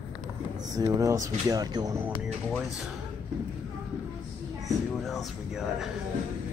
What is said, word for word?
Let's see what else we got going on here, boys. Let's see what else we got.